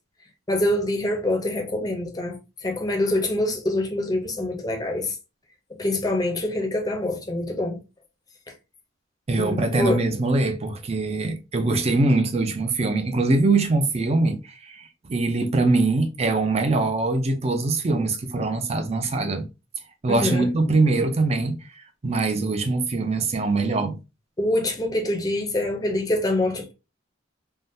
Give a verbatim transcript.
Mas eu li Harry Potter e recomendo, tá? Recomendo os últimos, os últimos livros, são muito legais. Principalmente o Relíquias da Morte, é muito bom. Eu Hum, pretendo o- mesmo ler, porque eu gostei muito do último filme. Inclusive, o último filme, ele, pra mim, é o melhor de todos os filmes que foram lançados na saga. Eu gosto muito Uhum. do primeiro também, mas o último filme, assim, é o melhor. O último que tu diz é o Relíquias da Morte